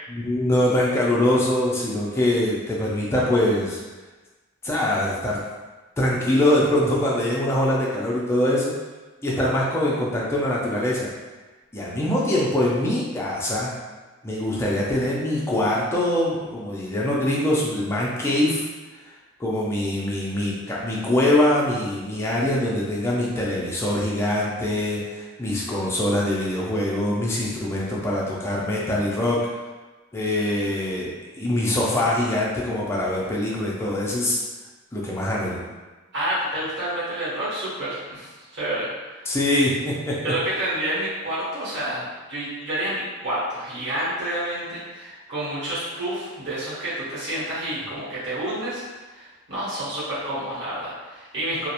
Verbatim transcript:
No tan caluroso, sino que te permita, pues, o sea, estar tranquilo de pronto cuando lleguen unas olas de calor y todo eso, y estar más con el contacto con la naturaleza. Y al mismo tiempo, en mi casa, me gustaría tener mi cuarto, como dirían los gringos, el man cave, como mi, mi, mi, ca- mi cueva, mi, mi área donde tenga mi televisor gigante, mis consolas de videojuegos, mis instrumentos para tocar metal y rock, eh, y mi sofá gigante como para ver películas y todo. Eso es lo que más anhelo. Ah, ¿te gusta el metal y el rock? Súper, chévere. Sí, Yo lo que tendría en mi cuarto, o sea, yo, yo haría mi cuarto gigante, obviamente, con muchos puffs de esos que tú te sientas y como que te hundes. No, son súper cómodos, la verdad. Y mis, co-